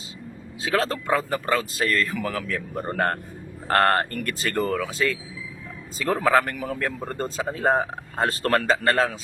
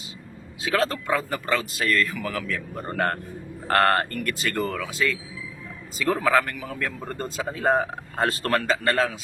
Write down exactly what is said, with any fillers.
sigurado proud na proud sa iyo yung mga miyembro na uh, inggit siguro. Kasi siguro maraming mga miyembro doon sa kanila halos tumanda na lang.